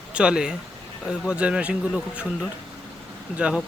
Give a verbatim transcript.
চলে। পর্যায় মেশিনগুলো খুব সুন্দর। যা হোক,